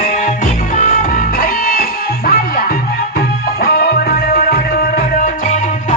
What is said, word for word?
(no speech)